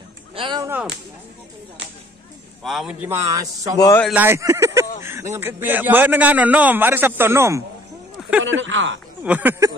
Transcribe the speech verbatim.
Ano na? Pamun gimasyon. Bo lain. Bo nang ano nom, ari sapto nom. Ano nang a?